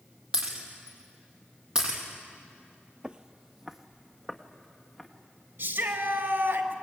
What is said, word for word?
Shit!